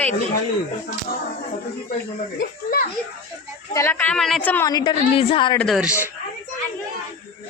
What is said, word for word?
त्याला काय म्हणायचं, मॉनिटर लिझार्ड दर्श.